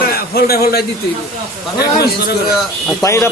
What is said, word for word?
ফলটা ফলটা দিতেই পায়রা